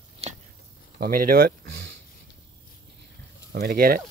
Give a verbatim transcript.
Want me to do it? Want me to get it?